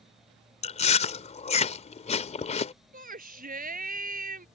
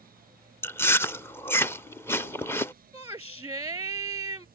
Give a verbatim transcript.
For shame!